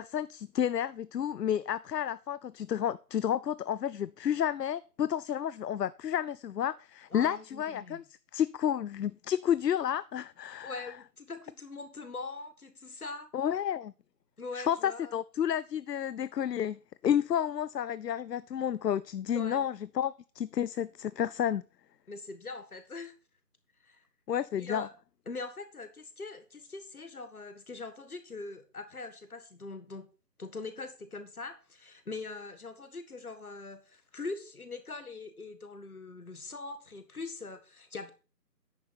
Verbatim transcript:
personne qui t'énerve et tout, mais après à la fin quand tu te rends tu te rends compte en fait je vais plus jamais potentiellement je vais on va plus jamais se voir. Là, tu vois, il y a Ouais. comme ce petit coup le petit coup dur là. Ouais, où tout à coup tout le monde te manque et tout ça. Ouais, je Ouais, pense je ça c'est vois. dans tout la vie de d'écolier. Une fois au moins ça aurait dû arriver à tout le monde quoi, où tu te dis: Ouais. «Non, j'ai pas envie de quitter cette cette personne». Mais c'est bien en fait. Ouais, c'est Et heu, bien. mais en fait, heu, qu'est-ce que qu'est-ce que c'est genre, heu, parce que j'ai entendu que après, heu, je sais pas si dans dans dans ton école c'était comme ça, mais heu, j'ai entendu que genre, heu, plus une école est est dans le le centre et plus, heu, il y a